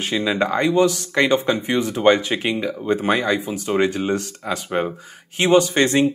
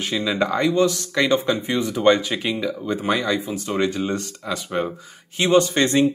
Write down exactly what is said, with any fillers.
machine, and I was kind of confused while checking with my iPhone storage list as well. He was facing